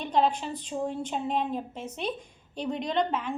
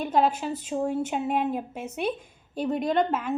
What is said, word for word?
collections చూపించండి అని చెప్పేసి ఈ వీడియోలో బ్యాంగ్